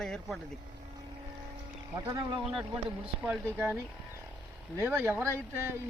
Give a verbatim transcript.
ఏర్పడ్డది. పట్టణంలో ఉన్నటువంటి మున్సిపాలిటీ కానీ లేదా ఎవరైతే ఈ